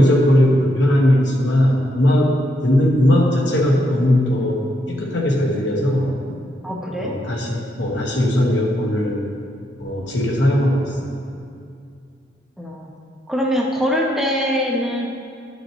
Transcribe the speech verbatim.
세포를 불편함이 있지만 음악 듣는 음악 자체가 너무 더 깨끗하게 잘 들려서 아, 그래? 어, 다시 어, 다시 유선 이어폰을 어, 즐겨 사용하고 있어. 어. 그러면 걸을 때는